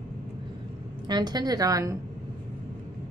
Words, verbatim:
I intended on